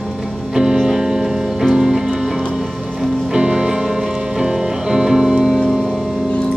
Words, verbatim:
(no speech)